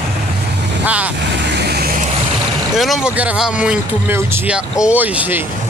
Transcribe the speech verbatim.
Ah, eu não vou gravar muito o meu dia hoje,